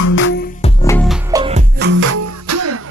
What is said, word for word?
(no speech)